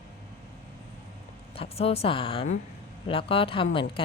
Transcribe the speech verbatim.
ถักโซ่สามแล้วก็ทำเหมือนกัน